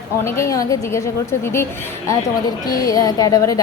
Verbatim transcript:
অনেকেই আমাকে জিজ্ঞাসা করছে দিদি তোমাদের কি ক্যাডাভারে